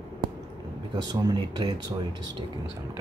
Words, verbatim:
because so many trades, so it is taking some time.